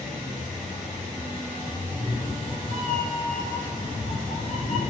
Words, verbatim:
(no speech)